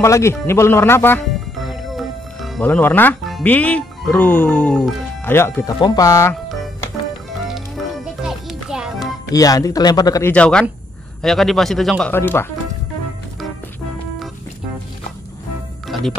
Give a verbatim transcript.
Apa lagi? Ini balon warna apa? Biru. Balon warna biru. Ayo kita pompa. Dekat hijau. Iya, nanti kita lempar dekat hijau kan? Ayo Kak Dipa, situ jongkok Kak Dipa. Kak Dipa